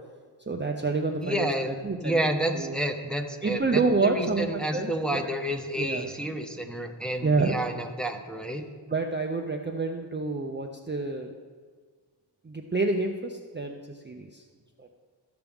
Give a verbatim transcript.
So that's running on the financial Yeah, cycle. It's yeah, ending. that's So it. That's it. people do That's the want some reason as to content, why but there is a yeah, series and and yeah. behind of that, right? But I would recommend to watch the g- play the game first, then it's a series. It's fine.